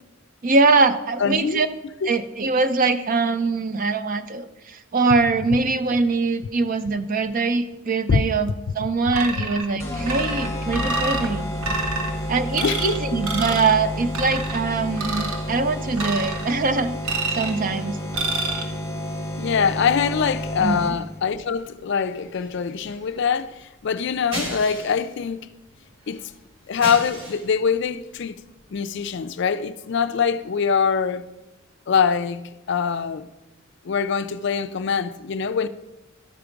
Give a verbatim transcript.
Yeah, And me too. It, it was like, um, I don't want to. Or maybe when it, it was the birthday birthday of someone, it was like, hey, play the birthday. And it's easy, but it's like, um, I don't want to do it sometimes. yeah, I had like uh, Mhm. I felt like a contradiction with that, but you know, like I think it's how the, the way they treat musicians, right? It's not like we are like uh, we're going to play on command. You know, when